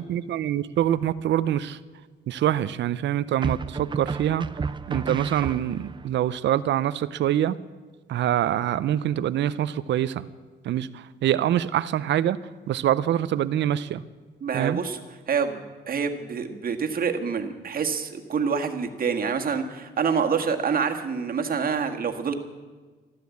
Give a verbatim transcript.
مثلا الشغل في مصر برضه مش مش وحش يعني، فاهم انت لما تفكر فيها. انت مثلا لو اشتغلت على نفسك شوية ه... ه- ممكن تبقى الدنيا في مصر كويسة يعني. مش هي اه مش احسن حاجة، بس بعد فترة تبقى الدنيا ماشية. ما هي فاهم. بص، هي هي ب- بتفرق من حيث كل واحد للتاني. يعني مثلا انا ما اقدرش، انا عارف ان مثلا انا لو فضلت